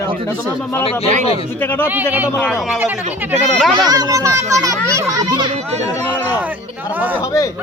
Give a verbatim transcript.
হবে